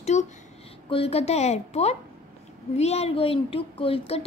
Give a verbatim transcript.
to Kolkata airport. We are going to Kolkata